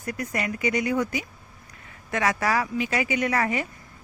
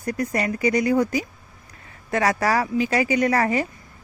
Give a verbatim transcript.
Recipe send केलेली होती. तर आता मी काय केलेलं आहे,